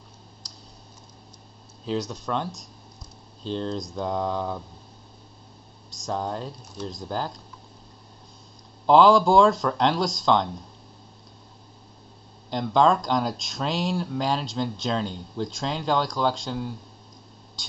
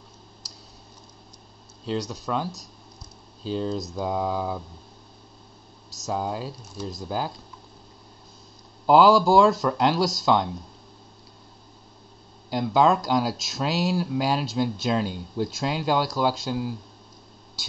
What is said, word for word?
Here's the front, here's the side, here's the back. All aboard for endless fun. Embark on a train management journey with Train Valley Collection